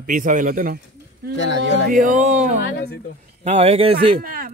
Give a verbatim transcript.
Pizza de lote, ¿no? ¿Quién la dio? La dio. No, había que decir.